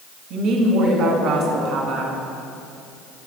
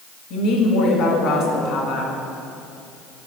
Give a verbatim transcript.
You needn't worry about Roscoe, Papa.